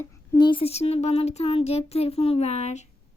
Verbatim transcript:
Neyse şimdi bana bir tane cep telefonu ver.